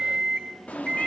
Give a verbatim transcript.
(no speech)